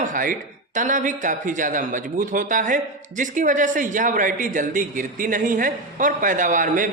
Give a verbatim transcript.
height तना भी काफ़ी ज़्यादा मजबूत होता है, जिसकी वजह से यह वैरायटी जल्दी गिरती नहीं है और पैदावार में